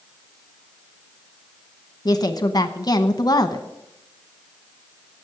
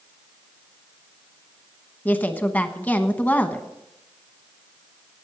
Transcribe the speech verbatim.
The estates were back again with the Wilder.